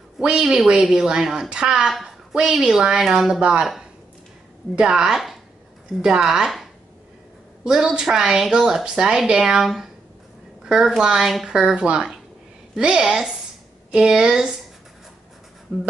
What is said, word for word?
Wavy, wavy line on top, wavy line on the bottom. Dot, dot, little triangle upside down, curved line, curved line. This is